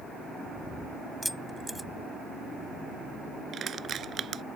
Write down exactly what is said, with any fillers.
(no speech)